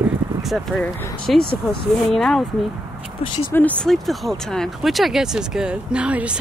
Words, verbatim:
Except for she's supposed to be hanging out with me. But she's been asleep the whole time, which I guess is good. Now I just